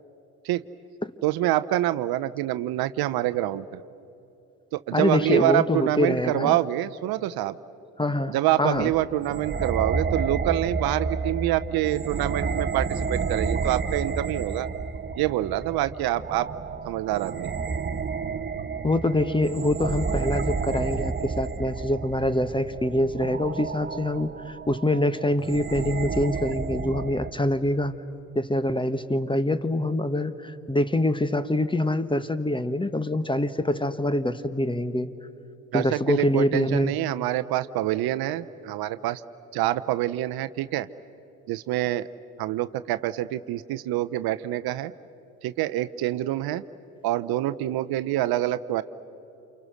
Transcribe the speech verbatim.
ठीक। तो उसमें आपका नाम होगा ना कि न, ना कि हमारे ग्राउंड का। तो जब अरे अगली देखिए बार वो आप तो होते टूर्नामेंट रहेगा। करवाओगे, सुनो तो साहब, हाँ हाँ। जब आप हाँ हाँ। अगली बार टूर्नामेंट करवाओगे तो लोकल नहीं, बाहर की टीम भी आपके टूर्नामेंट में पार्टिसिपेट करेगी, तो आपका इनकम ही होगा। ये बोल रहा था, बाकी आप आप समझदार आदमी हैं। वो तो देखिए वो तो हम पहला जब कराएंगे आपके साथ मैच, जब हमारा जैसा एक्सपीरियंस रहेगा उस हिसाब से हम उसमें नेक्स्ट टाइम के लिए प्लानिंग में चेंज करेंगे जो हमें अच्छा लगेगा। जैसे अगर लाइव स्ट्रीम का ही है तो वो हम अगर देखेंगे उस हिसाब से, क्योंकि हमारे दर्शक भी आएंगे ना, कम से कम चालीस से पचास हमारे दर्शक भी रहेंगे। तो दर्शक के दर्शकों लिए के कोई लिए भी टेंशन हमें। नहीं है, हमारे पास पवेलियन है। हमारे पास चार पवेलियन है, ठीक है, जिसमें हम लोग का कैपेसिटी तीस तीस लोगों के बैठने का है। ठीक है, एक चेंज रूम है, और दोनों टीमों के लिए अलग अलग